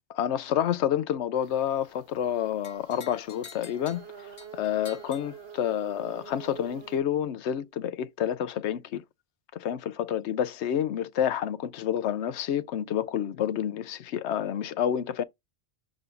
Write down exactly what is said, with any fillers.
انا الصراحه استخدمت الموضوع ده فتره اربع شهور تقريبا. آه كنت آه خمسة وتمانين كيلو، نزلت بقيت تلاتة وسبعين كيلو. انت فاهم؟ في الفتره دي بس ايه، مرتاح، انا ما كنتش بضغط على نفسي، كنت باكل برضو اللي نفسي فيه، آه مش قوي، انت فاهم.